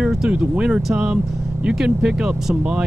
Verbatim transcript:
Through the winter time, you can pick up some bikes